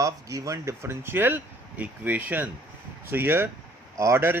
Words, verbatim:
of given differential equation. So here order